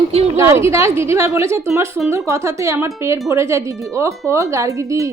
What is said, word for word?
গার্গি দাস দিদিভাই বলেছে তোমার সুন্দর কথাতে আমার পেট ভরে যায় দিদি। ও হো গার্গি দি।